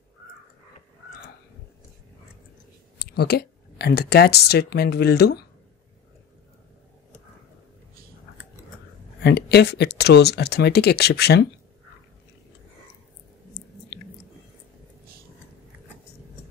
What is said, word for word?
Okay, and the catch statement will do, and if it throws arithmetic exception,